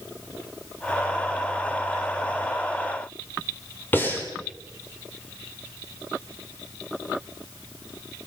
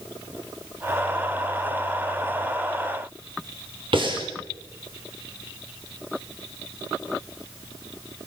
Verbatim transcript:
(no speech)